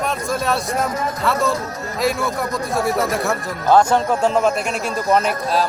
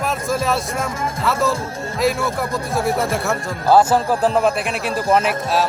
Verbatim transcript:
চলে আসলাম হাদল এই নৌকা প্রতিযোগিতা দেখার জন্য। অসংখ্য ধন্যবাদ। এখানে কিন্তু অনেক